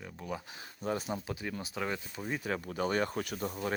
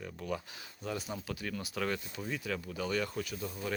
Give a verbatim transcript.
була. Зараз нам потрібно стравити повітря буде, але я хочу договорити.